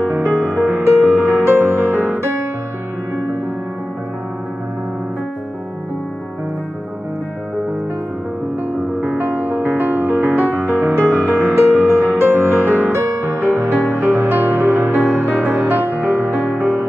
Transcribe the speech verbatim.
(no speech)